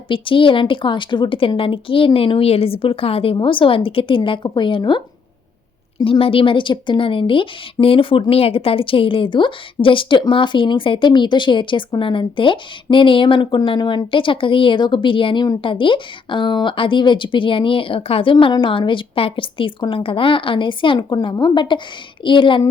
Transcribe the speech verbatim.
పిచ్చి ఇలాంటి costly food తినడానికి నేను ఎలిజిబుల్ కాదేమో, సో అందుకే తినలేకపోయాను. నేను మరీ మరీ చెప్తున్నానండి, నేను ఫుడ్ని ఎగతాళి చేయలేదు, జస్ట్ మా ఫీలింగ్స్ అయితే మీతో షేర్ చేసుకున్నాను అంతే. నేను ఏమనుకున్నాను అంటే చక్కగా ఏదో ఒక బిర్యానీ ఉంటుంది, అది వెజ్ బిర్యానీ కాదు, మనం నాన్ వెజ్ ప్యాకెట్స్ తీసుకున్నాం కదా అనేసి అనుకున్నాము. బట్ వీళ్ళన్నీ